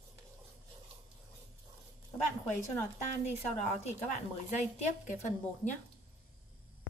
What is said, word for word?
Các bạn khuấy cho nó tan đi, sau đó thì các bạn mới dây tiếp cái phần bột nhé.